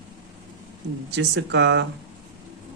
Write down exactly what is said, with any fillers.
जिसका